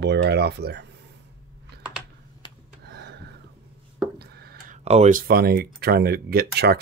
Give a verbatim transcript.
boy right off of there. Always funny trying to get trucks